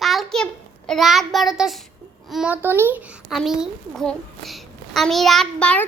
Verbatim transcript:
কালকে রাত বারোটার মতনই আমি ঘুম আমি রাত বারো